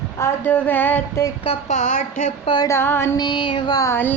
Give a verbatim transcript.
अद्वैत का पाठ पढ़ाने वाले